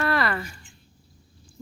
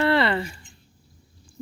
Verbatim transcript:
ค่ะ